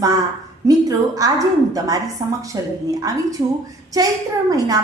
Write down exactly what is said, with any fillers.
માં મિત્રો આજે હું તમારી સમક્ષ લઈને આવી છું ચૈત્ર મહિના